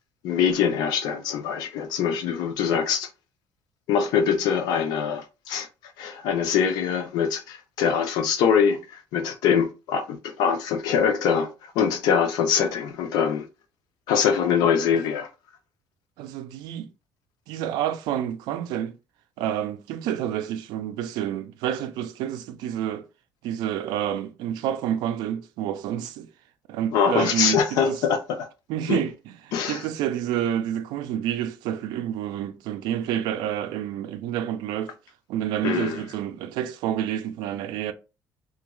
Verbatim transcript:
Medien herstellen zum Beispiel. Zum Beispiel, du, du sagst, mach mir bitte eine, eine Serie mit der Art von Story, mit dem Art von Charakter und der Art von Setting. Und dann hast du einfach eine neue Serie. Also die, diese Art von Content ähm, gibt es ja tatsächlich schon ein bisschen. Ich weiß nicht, ob du das kennst, es gibt diese, diese ähm, in Shortform-Content, wo auch sonst. Und Oh. ähm, gibt es, gibt es ja diese, diese komischen Videos, zum Beispiel irgendwo so ein, so ein Gameplay äh, im, im Hintergrund läuft und in der Mitte Mhm. wird so ein Text vorgelesen von einer A I.